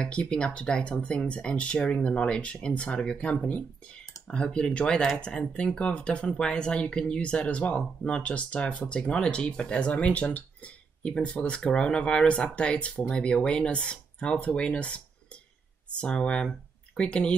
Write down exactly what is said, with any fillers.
keeping up to date on things and sharing the knowledge inside of your company. I hope you'll enjoy that and think of different ways how you can use that as well, not just uh, for technology, but as I mentioned, even for this coronavirus updates, for maybe awareness, health awareness. So um, quick and easy.